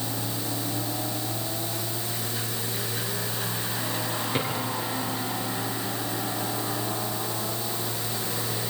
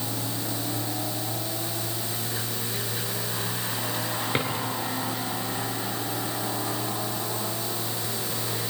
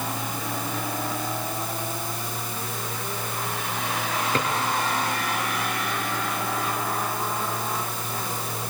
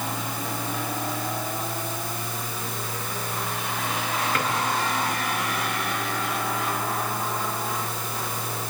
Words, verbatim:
(no speech)